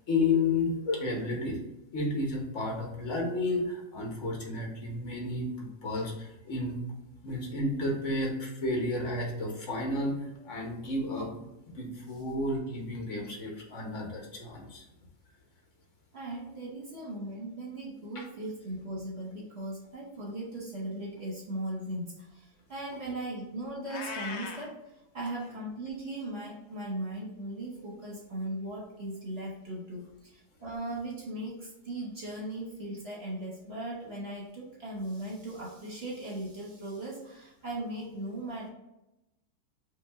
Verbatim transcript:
inabilities. It is a part of learning. Unfortunately, many people in, means interpret failure as the final and give up before giving themselves another chance. And there is a moment when the goal feels impossible because I forget to celebrate a small wins. And when I ignore the tiny step, I have completely my, my mind only focus on what is left to do, uh, which makes the journey feel so endless. But when I took a moment to appreciate a little progress I make, no matter